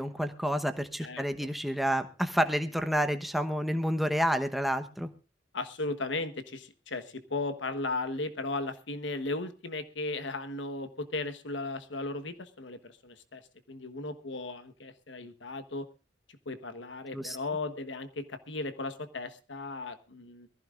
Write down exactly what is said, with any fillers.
un qualcosa per Eh. cercare di riuscire a a farle ritornare, diciamo, nel mondo reale tra l'altro. Assolutamente, ci si cioè si può parlarli, però alla fine le ultime che hanno potere sulla sulla loro vita sono le persone stesse, quindi uno può anche essere aiutato, ci puoi parlare, Giusto. però deve anche capire con la sua testa, mhmm,